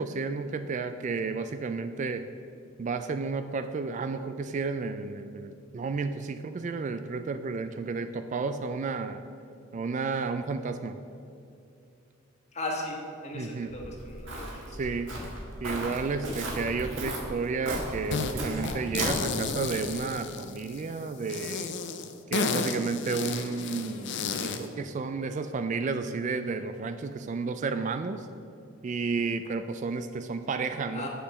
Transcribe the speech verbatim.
Sí, en un G T A que básicamente vas en una parte de, ah, no creo que sí era en el, en el- en el- no, miento, sí, creo que sí era en el Red Dead Redemption, que te topabas a una, a una, a un fantasma. Ah, sí, en ese Ujú. lo respondo. Sí, igual este que hay otra historia que básicamente llegas a casa de una familia de que es básicamente un creo que son de esas familias así de, de los ranchos que son dos hermanos y pero pues son este son pareja, ¿no? Ah,